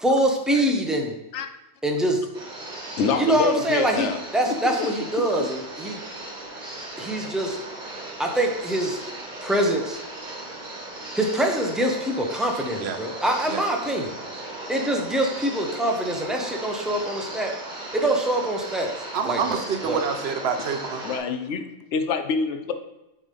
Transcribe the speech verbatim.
full speed and and just Knock you know what I'm saying? Like he that's that's what he does. And he he's just I think his presence his presence gives people confidence, yeah. bro. I, in yeah. my opinion. It just gives people confidence, and that shit don't show up on the stats. It don't show up on stats. I'm, like I'm gonna stick to what I said about Trayvon. Right, you, it's like being in the club.